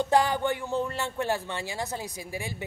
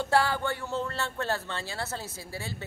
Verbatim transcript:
Agua y humo blanco en las mañanas al encender el